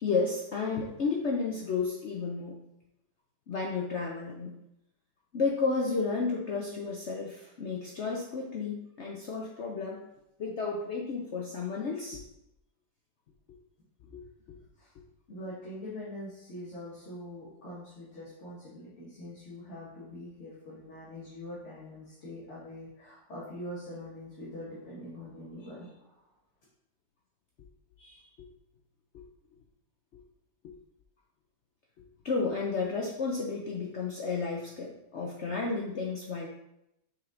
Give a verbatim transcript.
Yes, and independence grows even more when you travel alone. Because you learn to trust yourself, make choice quickly, and solve problem without waiting for someone else. But independence is also comes with responsibility since you have to be careful, manage your time, and stay aware of your surroundings without depending on anyone. True, and that responsibility becomes a life skill. After handling things while